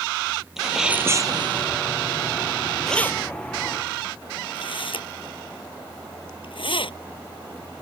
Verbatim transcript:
(no speech)